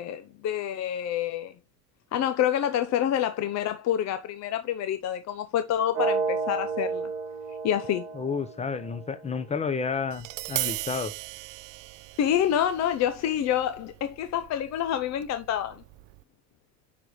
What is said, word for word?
de... Ah, no, creo que la tercera es de la primera purga, primera primerita, de cómo fue todo para empezar a hacerla. Y así. Uh, ¿sabes? Nunca, nunca lo había analizado. Sí, no, no, yo sí, yo... Es que esas películas a mí me encantaban.